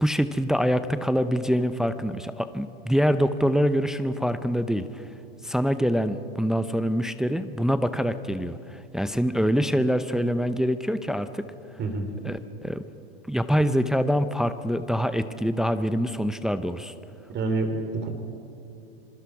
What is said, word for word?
bu şekilde ayakta kalabileceğinin farkında. Mesela diğer doktorlara göre şunun farkında değil. Sana gelen bundan sonra müşteri buna bakarak geliyor. Yani senin öyle şeyler söylemen gerekiyor ki artık hı hı. E, e, yapay zekadan farklı, daha etkili, daha verimli sonuçlar doğursun. Yani